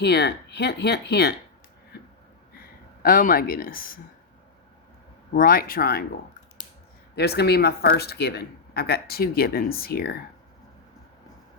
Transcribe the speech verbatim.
Hint, hint, hint, hint. Oh my goodness. Right triangle. There's going to be my first gibbon. I've got two gibbons here.